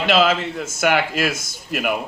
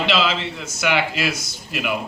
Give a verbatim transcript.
No, I mean, the S A C is, you know,